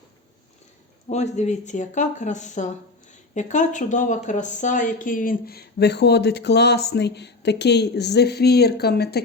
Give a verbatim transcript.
Ось дивіться, яка краса. Яка чудова краса, який він виходить класний, такий з зефірками,